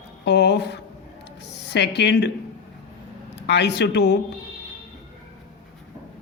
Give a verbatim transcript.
of second isotope